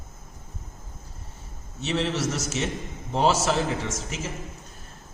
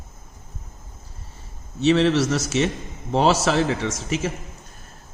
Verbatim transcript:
ये मेरे बिजनेस के बहुत सारे डेटर्स है, ठीक है।